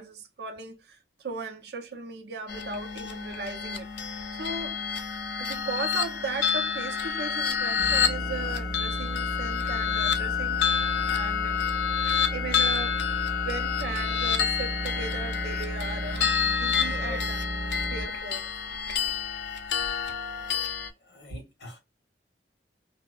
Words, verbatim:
scrolling through and social media without even realizing it. So because of that, the face-to-face interaction is a dressing sense and uh, dressing and uh, even uh, when friends uh, sit together, they are uh, busy and uh, their phones. I,